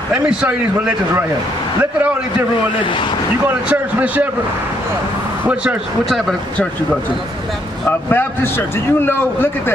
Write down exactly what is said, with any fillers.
Let me show you these religions right here. Look at all these different religions. You go to church, Miss Shepherd? What church? What type of church you go to? A Baptist church. Do you know? Look at that.